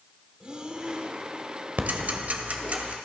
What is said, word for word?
(no speech)